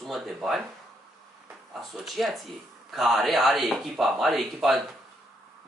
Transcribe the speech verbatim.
sumă de bani asociației, care are echipa mare, echipa